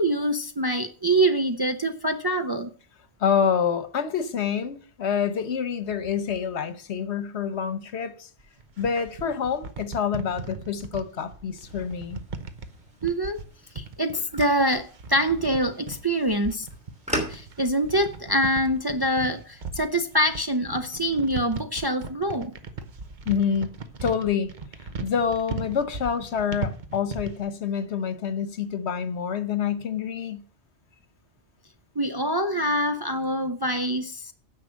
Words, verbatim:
use my e-reader to for travel. Oh, I'm the same. Uh, the e-reader is a lifesaver for long trips, but for home, it's all about the physical copies for me. Mm-hmm. It's the tactile experience, isn't it? And the satisfaction of seeing your bookshelf grow. Mhm, totally. Though my bookshelves are also a testament to my tendency to buy more than I can read. We all have our vice,